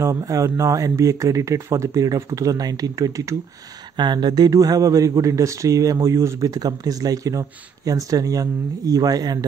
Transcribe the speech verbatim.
um, uh, now N B A accredited for the period of two thousand nineteen twenty-two, and uh, they do have a very good industry M O Us with the companies like, you know, Ernst and Young, E Y, and